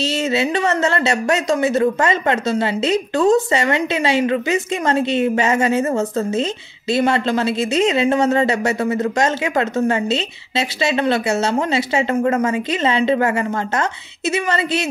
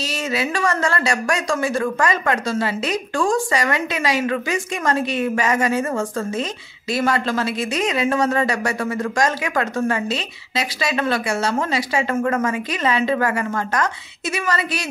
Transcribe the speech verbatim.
ఈ రెండు వందల డెబ్బై తొమ్మిది రూపాయలు పడుతుందండి. టూ సెవెంటీ నైన్ రూపీస్కి మనకి ఈ బ్యాగ్ అనేది వస్తుంది. డీమార్ట్లో మనకి ఇది రెండు వందల డెబ్బై తొమ్మిది రూపాయలకే పడుతుందండి. నెక్స్ట్ ఐటెంలోకి వెళ్దాము. నెక్స్ట్ ఐటెం కూడా మనకి లాండ్రీ బ్యాగ్ అనమాట. ఇది మనకి